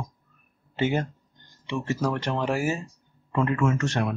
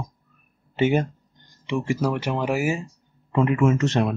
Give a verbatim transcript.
ठीक है, तो कितना बचा हमारा ये ट्वेंटी टू इंटू सेवन,